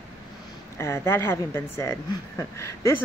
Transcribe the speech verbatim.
Uh, that having been said, this